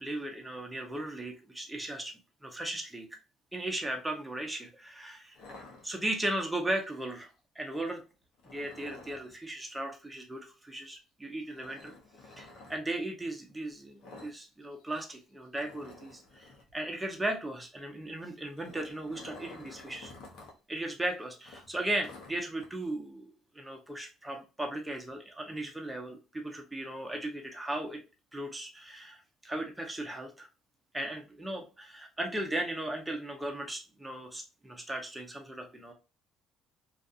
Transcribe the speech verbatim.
believe it, you know, near World Lake, which is Asia's you know freshest lake in Asia. I'm talking about Asia. So these channels go back to Wuller, and Wuller, they are, they are, they are the fishes, trout fishes, beautiful fishes you eat in the winter, and they eat these these these you know plastic you know diapers these, and it gets back to us. And in, in, win- in winter, you know, we start eating these fishes. It gets back to us. So again, there should be two you know push from public as well on individual level. People should be you know educated how it pollutes, how it affects your health, and, and you know until then you know until you know governments you know s- you know starts doing some sort of you know